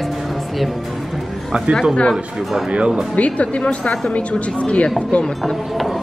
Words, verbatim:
A ti to voliš, ljubavi, jel da? Vito, ti možeš s tatom ići učiti skijat, komotno.